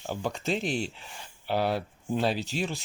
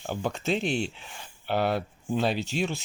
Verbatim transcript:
бактерії, навіть віруси,